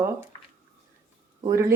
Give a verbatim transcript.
ഉരുളി